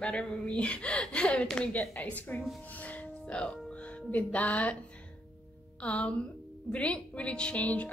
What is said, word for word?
better for me every time I get ice cream. So with that, um we didn't really change